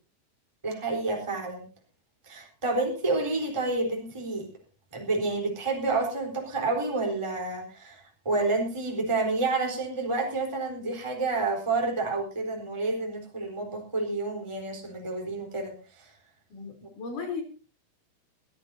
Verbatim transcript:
دي حقيقة فعلًا. طب أنتِ قولي لي طيب أنتِ ب يعني بتحبي أصلًا الطبخ أوي والّا والّا أنتِ بتعمليه علشان دلوقتي مثلًا دي حاجة فرض أو كده إنه لازم ندخل المطبخ كل يوم يعني عشان متجوزين وكده؟ والله